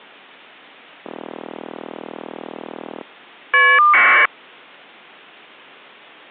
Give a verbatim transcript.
(no speech)